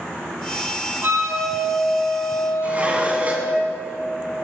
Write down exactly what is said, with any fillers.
(no speech)